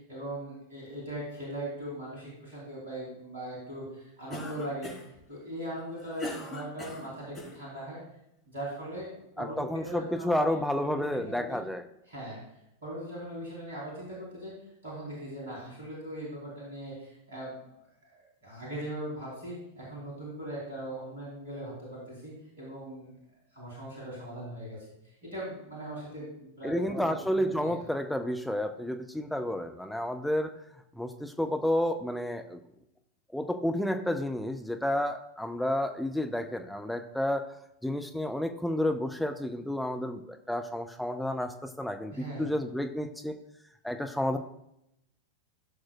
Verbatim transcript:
এবং এ এটা খেলে একটু মানসিক প্রশান্তিও পাই বা একটু আনন্দও লাগে। তো এই আনন্দটা যখন হয় তখন মাথাটা একটু ঠান্ডা হয়। যার ফলে আর তখন পরবর্তীতে যখন সবকিছু আবার আরো এই ভালোভাবে বিষয়টাকে দেখা যায়। হ্যাঁ, পরবর্তীতে যখন ওই বিষয়টা নিয়ে আবার চিন্তা করতে যাই, তখন দেখি যে না আসলে তো এই ব্যাপারটা নিয়ে অ্যা আগে যেভাবে ভাবছি এখন নতুন করে একটা অন্য অ্যাঙ্গেলে ভাবতে পারতেছি এবং আমার সমস্যাটার সমাধান হয়ে গেছে। এটা মানে আমার সাথে প্রায় এটা কিন্তু গত আসলেই হ্যাঁ, চমৎকার একটা বিষয়। আপনি যদি চিন্তা করেন, মানে আমাদের মস্তিষ্ক কত মানে কত কঠিন একটা জিনিস যেটা আমরা এই যে দেখেন আমরা একটা জিনিস নিয়ে অনেকক্ষণ ধরে বসে আছি কিন্তু আমাদের একটা সমস্যা সমাধান আসতেছে না। কিন্তু একটু হ্যাঁ, জাস্ট ব্রেক নিচ্ছি, একটা সমাধান